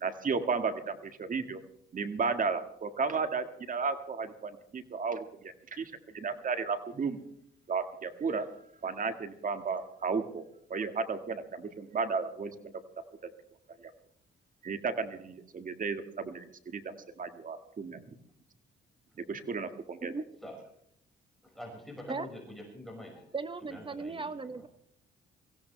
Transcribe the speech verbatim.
na sio kwamba vitambulisho hivyo ni mbadala. Kwa kama jina lako halikuandikishwa au hukujiandikisha kwenye daftari la kudumu la wapiga kura, maana yake ni kwamba haupo. Kwa hiyo hata ukiwa na kitambulisho mbadala huwezi kwenda kutafuta kuangalia. Nilitaka nilisogezea hizo kwa sababu nilimsikiliza msemaji wa tume. Nikushukuru na kukupongeza. Asante. Simba, kama hujafunga mic. Yaani wewe umenisalimia au unaniambia